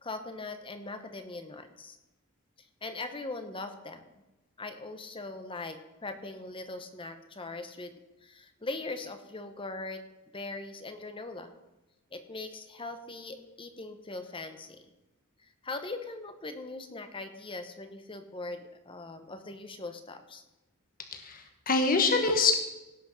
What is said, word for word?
coconut, and macadamia nuts. And everyone loved them. I also like prepping little snack jars with layers of yogurt, berries, and granola. It makes healthy eating feel fancy. How do you come up with new snack ideas when you feel bored um, of the usual stuffs? I usually